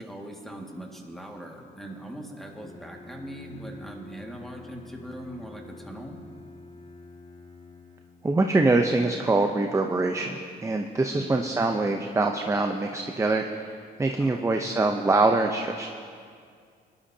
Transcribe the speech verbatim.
always sounds much louder and almost echoes back at me when I'm in a large empty room or like a tunnel. Well, what you're noticing is called reverberation, and this is when sound waves bounce around and mix together, making your voice sound louder and stretched.